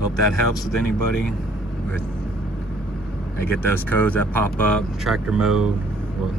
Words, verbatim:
Hope that helps with anybody. With I get those codes that pop up, tractor mode,